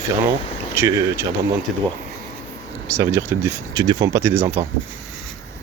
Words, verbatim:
Vraiment, tu, tu abandonnes tes doigts. Ça veut dire que tu ne défends pas tes enfants.